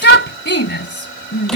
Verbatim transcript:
Dark Venus.